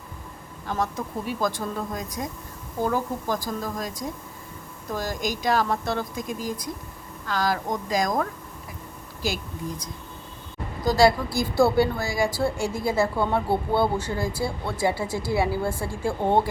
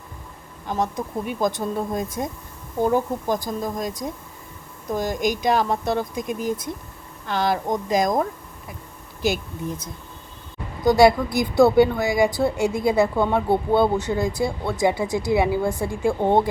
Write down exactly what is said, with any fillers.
আমার তো খুবই পছন্দ হয়েছে, ওরও খুব পছন্দ হয়েছে। তো এইটা আমার তরফ থেকে দিয়েছি, আর ওর দেওর কেক দিয়েছে। তো দেখো গিফট তো ওপেন হয়ে গেছে। এদিকে দেখো আমার গপুয়া বসে রয়েছে, ওর জ্যাঠা জেঠির অ্যানিভার্সারিতে ও